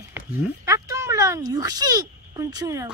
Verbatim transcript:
응? 딱정물은 육식 곤충이라고.